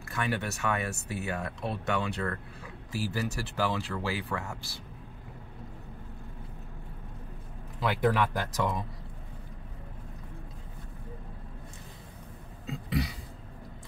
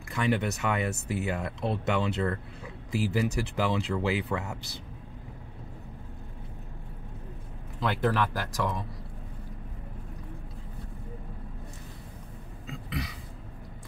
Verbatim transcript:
kind of as high as the uh, old Behlinger, the vintage Behlinger wave wraps. Like, they're not that tall.